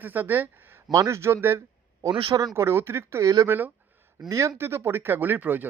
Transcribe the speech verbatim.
বক্তৃতাতে মানুষজনদের অনুসরণ করে অতিরিক্ত এলোমেলো নিয়ন্ত্রিত পরীক্ষাগুলির প্রয়োজন।